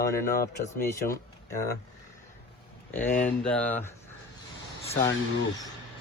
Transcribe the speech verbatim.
on and off transmission, uh, and uh, sunroof.